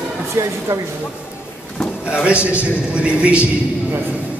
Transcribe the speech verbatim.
A veces es muy difícil